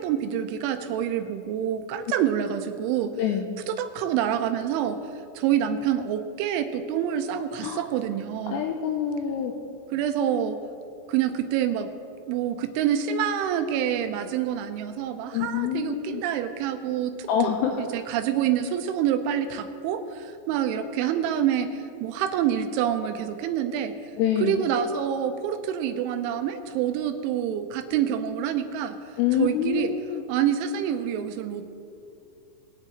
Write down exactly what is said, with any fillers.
던 비둘기가 저희를 보고 깜짝 놀래가지고 네. 푸드덕 하고 날아가면서 저희 남편 어깨에 또 똥을 싸고 갔었거든요. 아이고. 그래서 그냥 그때 막 뭐 그때는 심하게 맞은 건 아니어서 막 아 되게 웃긴다 이렇게 하고 툭툭 어. 이제 가지고 있는 손수건으로 빨리 닦고 막 이렇게 한 다음에 뭐 하던 일정을 계속 했는데 네. 그리고 나서 포르투로 이동한 다음에 저도 또 같은 경험을 하니까 음. 저희끼리 아니 세상에 우리 여기서 롯